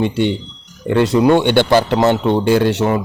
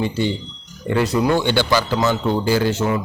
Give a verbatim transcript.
Comité régionaux et départementaux des régions